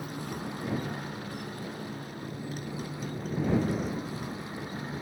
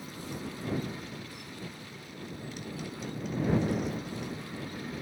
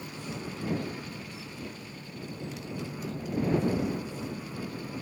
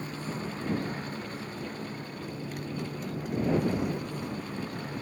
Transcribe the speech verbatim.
(no speech)